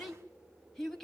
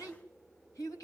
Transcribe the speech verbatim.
Here we go.